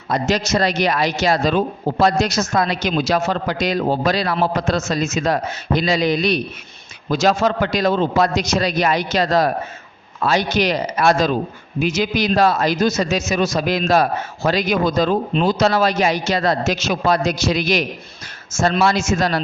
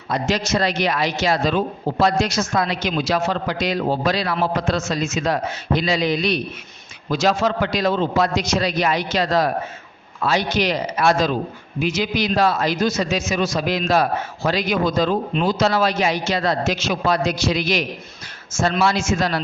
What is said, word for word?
ಅಧ್ಯಕ್ಷರಾಗಿ ಆಯ್ಕೆಯಾದರು. ಉಪಾಧ್ಯಕ್ಷ ಸ್ಥಾನಕ್ಕೆ ಮುಜಾಫರ್ ಪಟೇಲ್ ಒಬ್ಬರೇ ನಾಮಪತ್ರ ಸಲ್ಲಿಸಿದ ಹಿನ್ನೆಲೆಯಲ್ಲಿ ಮುಜಾಫರ್ ಪಟೇಲ್ ಅವರು ಉಪಾಧ್ಯಕ್ಷರಾಗಿ ಆಯ್ಕೆಯಾದ ಆಯ್ಕೆ ಆದರು. ಬಿಜೆಪಿಯಿಂದ ಐದು ಸದಸ್ಯರು ಸಭೆಯಿಂದ ಹೊರಗೆ ಹೋದರು. ನೂತನವಾಗಿ ಆಯ್ಕೆಯಾದ ಅಧ್ಯಕ್ಷ ಉಪಾಧ್ಯಕ್ಷರಿಗೆ ಸನ್ಮಾನಿಸಿದ ನಂತರ